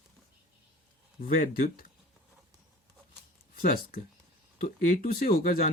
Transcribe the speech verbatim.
विद्युत फ्लक्स। तो ए टू से होकर जाने